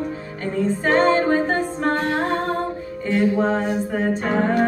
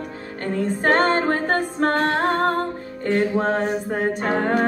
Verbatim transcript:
And he said with a smile, it was the time.